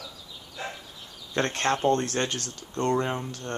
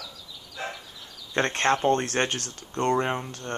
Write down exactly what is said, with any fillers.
Got to cap all these edges that go around uh,